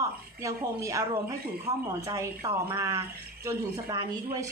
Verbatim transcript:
ยังคงมีอารมณ์ให้ขุนข้อหมองใจต่อมาจนถึงสัปดาห์นี้ด้วย